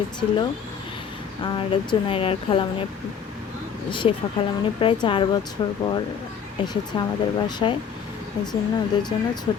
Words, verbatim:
ছিল। আর জুনাইরার খালামণি শেফা খালামণি প্রায় চার বছর পর এসেছে আমাদের বাসায়, এই জন্য ওদের জন্য ছোট